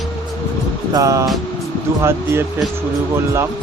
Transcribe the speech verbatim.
তা দু হাত দিয়ে ফের শুরু করলাম।